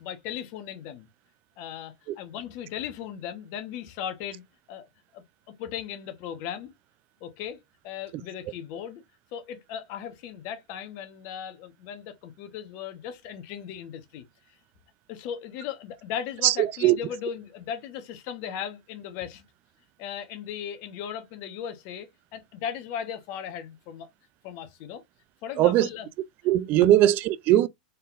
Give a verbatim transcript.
by telephoning them. Uh, and once we telephoned them, then we started uh, uh, putting in the program, okay, uh, with a keyboard. So it, uh, I have seen that time when uh, when the computers were just entering the industry. So you know th- that is what actually they were doing. That is the system they have in the West, uh, in the in Europe, in the U S A, and that is why they are far ahead from from us. You know, for example, Obviously, uh, university review.